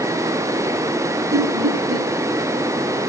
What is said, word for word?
(no speech)